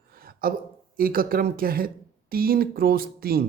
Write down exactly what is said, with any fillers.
अब ए का क्रम क्या है? तीन क्रॉस तीन,